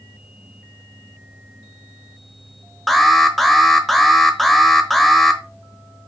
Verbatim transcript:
(no speech)